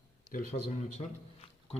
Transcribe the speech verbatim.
del fazonetto